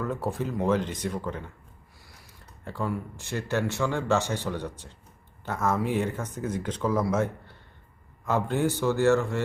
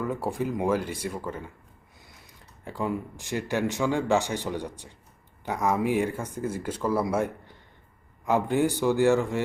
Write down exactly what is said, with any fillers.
করলে কফিল মোবাইল রিসিভও করে না। এখন সে টেনশনে বাসায় চলে যাচ্ছে। তা আমি এর কাছ থেকে জিজ্ঞেস করলাম, ভাই আপনি সৌদি আরবে